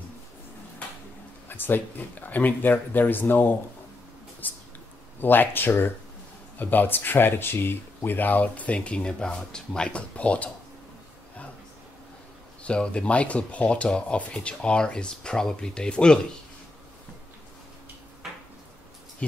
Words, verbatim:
It's like, I mean, there there is no lecture about strategy without thinking about Michael Porter. Yeah. So the Michael Porter of H R is probably Dave Ulrich.